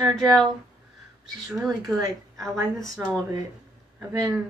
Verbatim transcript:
gel, which is really good. I like the smell of it. I've been